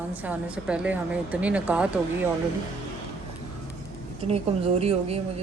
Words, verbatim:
दुकान से आने से पहले हमें इतनी नकात होगी, ऑलरेडी इतनी कमज़ोरी होगी मुझे।